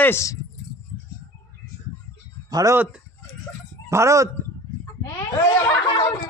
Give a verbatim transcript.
Bharat Bharat